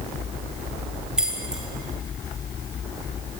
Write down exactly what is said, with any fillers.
(no speech)